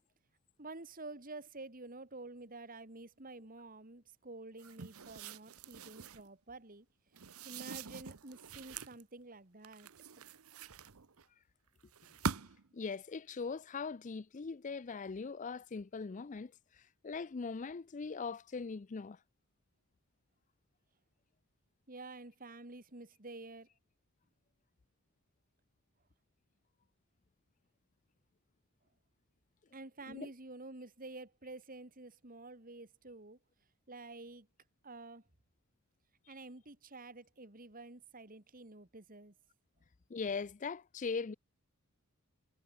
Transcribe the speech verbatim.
One soldier said, you know, told me that I miss my mom scolding me for not eating properly. Imagine missing something like that. Yes, it shows how deeply they value our simple moments, like moments we often ignore. Yeah, and families miss their and families, you know, miss their presence in small ways too, like uh, an empty chair that everyone silently notices. Yes, that chair